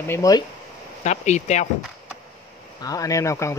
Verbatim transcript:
Máy mới Tab Intel. Đó, anh em nào cần